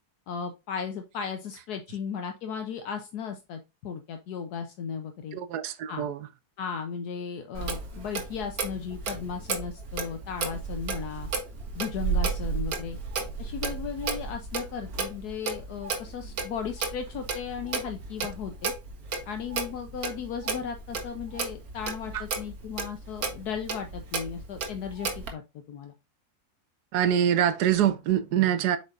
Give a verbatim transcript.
अ, पायाचं पायाचं stretching म्हणा किंवा जी आसनं असतात थोडक्यात योगासनं वगैरे. योगासन. हां, हो. हां, म्हणजे अ, बैठी आसनं जी पद्मासन असतं, ताडासन म्हणा, भुजंगासन वगैरे अशी वेगवेगळी आसनं करते. म्हणजे अ, कसं बॉडी स्ट्रेच होते आणि हलकी व होते आणि मग अ, दिवसभरात तसं म्हणजे ताण वाटत नाही किंवा असं डल वाटत नाही, असं एनर्जेटिक वाटतं तुम्हाला. आणि रात्री झोपण्याच्या